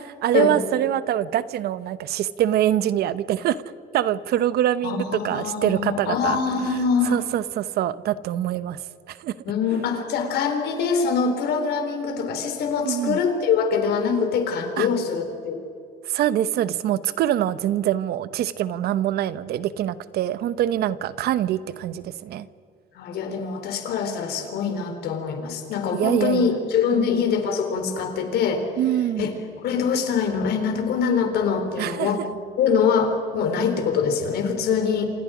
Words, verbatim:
あれは、それは多分ガチのなんかシステムエンジニアみたいな、多分プログラミングとかしてる方あ々。そうそうあ、そうそう、だと思います。うん、あ、じゃあ管理でそのプログラミングとかシステムを作うん。るっていうわけではなくて管理をあ、するっていう。そうです、そうです。もう作るのは全然もう知識もなんもないのでできなくて、本当になんか管理って感じですね。あ、いや、でも私からしたらすごいなって思います。なんかいやい本当やいや。に自分で家でパソコン使ってて、うん。え、これどうしたらいいのえ、なんでこんなになったのっていうのを、いうのはもうないってことですよね。普通に